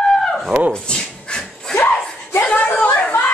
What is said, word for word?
Oh.